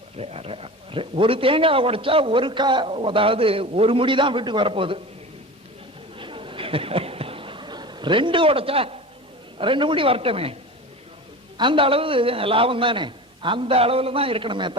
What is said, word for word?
ஒரு தேங்காய் உடைச்சா ஒரு கா அதாவது ஒரு முடி தான் வீட்டுக்கு வரப்போகுது. ரெண்டு உடைச்சா ரெண்டு முடி வரட்டுமே, அந்த அளவு லாபம் தானே, அந்த அளவுல தான் இருக்கணுமே.